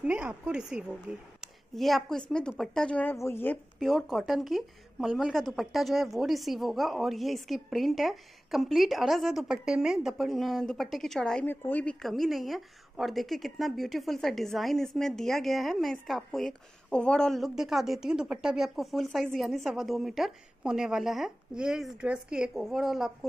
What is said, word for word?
में आपको रिसीव होगी। ये आपको इसमें दुपट्टा जो है वो ये प्योर कॉटन की मलमल का दुपट्टा जो है वो रिसीव होगा और ये इसकी प्रिंट है। कंप्लीट अरज है दुपट्टे में, दुपट्टे की चौड़ाई में कोई भी कमी नहीं है। और देखिए कितना ब्यूटीफुल सा डिज़ाइन इसमें दिया गया है। मैं इसका आपको एक ओवरऑल लुक दिखा देती हूँ। दुपट्टा भी आपको फुल साइज यानी सवा दो मीटर होने वाला है। ये इस ड्रेस की एक ओवरऑल आपको